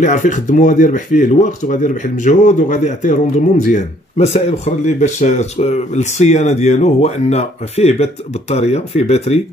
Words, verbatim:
اللي عارف يخدمو غادي يربح فيه الوقت وغادي يربح المجهود وغادي يعطيه روندومون مزيان. مسائل اخرى اللي باش للصيانه ديالو هو ان فيه بطاريه، فيه باتري